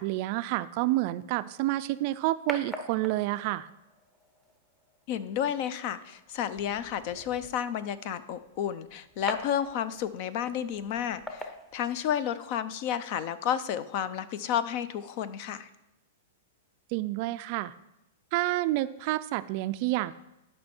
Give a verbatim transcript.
เลี้ยงอะค่ะก็เหมือนกับสมาชิกในครอบครัวอีกคนเลยอะค่ะเห็นด้วยเลยค่ะสัตว์เลี้ยงค่ะจะช่วยสร้างบรรยากาศอบอุ่นและเพิ่มความสุขในบ้านได้ดีมากทั้งช่วยลดความเครียดค่ะแล้วก็เสริมความรับผิดชอบให้ทุกคนค่ะจริงด้วยค่ะถ้านึกภาพสัตว์เลี้ยงที่อยาก